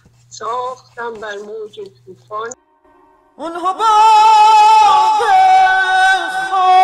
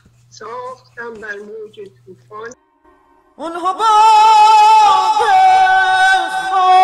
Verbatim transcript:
ساختم بر موج طوفان اونها با